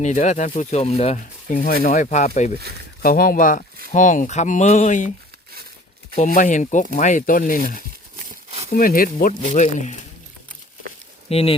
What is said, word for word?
นี่เด้อท่านผู้ชมเด้อหิ่งห้อยน้อยพาไปเขาห้องว่าห้องคำเมยผมมาเห็นกกไม้ต้นนี่นะก็เป็นเห็ดบดบ่เคยนี่นี่นี่